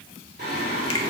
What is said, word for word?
(no speech)